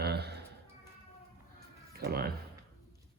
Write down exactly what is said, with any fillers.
Uh, come on.